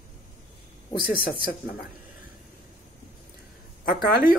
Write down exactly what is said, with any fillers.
उसे सत सत नमन। अकाली